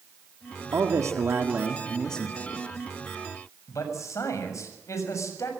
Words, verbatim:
All this the lad lay and listened to. But science is a step